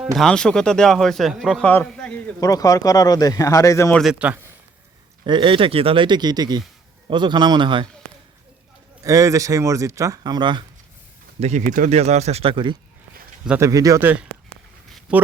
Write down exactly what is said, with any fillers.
ধান শুকোতে দেওয়া হয়েছে প্রখর প্রখর করা রোদে। আর এই যে মসজিদটা, এইটা কি তাহলে? এইটা কি এইটা কি অজুখানা মনে হয়। এই যে সেই মসজিদটা, আমরা দেখি ভিতর দিয়ে যাওয়ার চেষ্টা করি যাতে ভিডিওতে